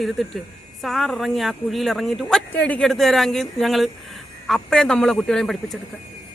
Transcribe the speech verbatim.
ഇരുത്തിട്ട് sir ഇറങ്ങി ആ കുഴിയിൽ ഇറങ്ങിയിട്ട് ഒറ്റയടിക്ക് എടുത്ത് തരാമെങ്കിൽ ഞങ്ങൾ അപ്പോഴേ നമ്മളെ കുട്ടികളെയും പഠിപ്പിച്ചെടുക്കാം.